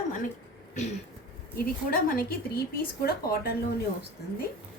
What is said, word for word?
మనకి ఇది కూడా మనకి త్రీ పీస్ కూడా కాటన్లోనే వస్తుంది.